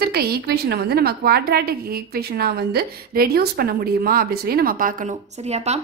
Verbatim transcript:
இருக்க ஈக்குவேஷனை வந்து நம்ம குவாட்ராட்டிக் ஈக்குவேஷனாக வந்து ரெடியூஸ் பண்ண முடியுமா அப்படி சொல்லி நம்ம பார்க்கணும். சரியாப்பா?